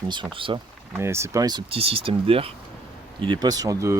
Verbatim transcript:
mission tout ça. Mais c'est pareil, ce petit système d'air, il est pas sur de